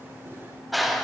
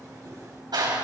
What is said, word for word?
(no speech)